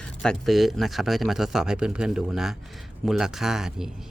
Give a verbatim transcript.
สั่งซื้อนะครับแล้วก็จะมาทดสอบให้เพื่อนๆดูนะมูลค่านี่